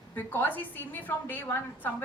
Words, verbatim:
because he's seen me from day one somewhere